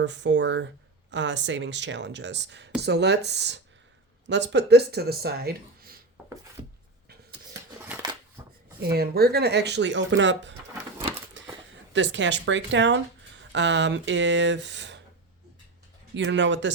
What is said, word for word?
for uh, savings challenges. So let's let's put this to the side. And we're going to actually open up this cash breakdown. Um, if you don't know what this